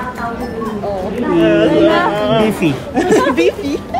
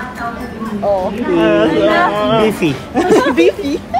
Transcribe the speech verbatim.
Oh. Beefy. Beefy.